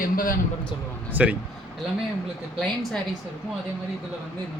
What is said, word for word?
எண்பதாம் நம்பர்னு சொல்லுவாங்க. சரி, எல்லாமே உங்களுக்கு பிளைன் சாரீஸ் இருக்கும். அதே மாதிரி இதில் வந்து இந்த